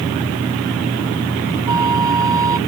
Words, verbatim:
(no speech)